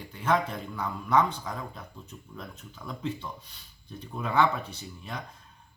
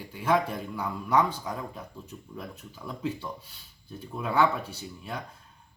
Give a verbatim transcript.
E T H dari enam puluh enam sekarang udah tujuh puluh juta lebih toh. Jadi kurang apa di sini ya?